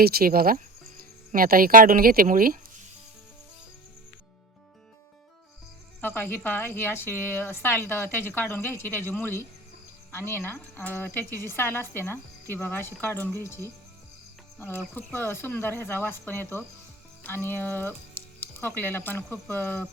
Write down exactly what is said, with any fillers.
घ्यायची बघा. मी आता ही काढून घेते मुळी. बघा ही पा ही अशी साल त्याची काढून घ्यायची, त्याची मुळी. आणि ना त्याची जी साल असते ना ती बघा अशी काढून घ्यायची. खूप सुंदर ह्याचा वास पण येतो आणि खोकल्याला पण खूप